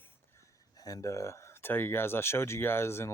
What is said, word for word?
And uh, tell you guys I showed you guys in